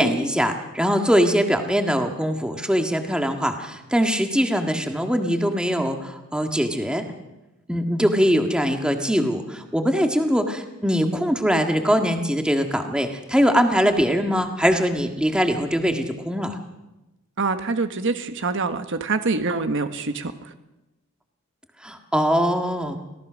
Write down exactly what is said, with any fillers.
演一下，然后做一些表面的功夫，说一些漂亮话，但实际上的什么问题都没有呃解决，嗯，你就可以有这样一个记录。我不太清楚你空出来的这高年级的这个岗位，他又安排了别人吗？还是说你离开了以后这位置就空了？啊，他就直接取消掉了，就他自己认为没有需求。哦。